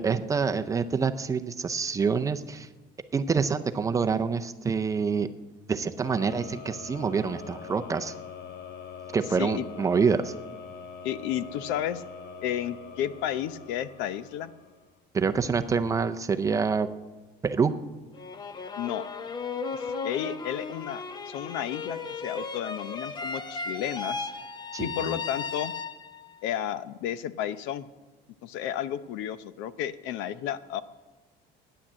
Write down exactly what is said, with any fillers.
esta es de las civilizaciones. Interesante cómo lograron este, de cierta manera dicen que sí movieron estas rocas, que fueron sí, y, movidas. Y, y tú sabes en qué país queda esta isla? Creo que si no estoy mal sería Perú. No, él, él es una, son una isla que se autodenominan como chilenas y por lo tanto eh, de ese país son. Entonces es algo curioso, creo que en la isla